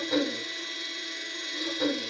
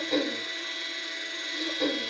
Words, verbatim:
(no speech)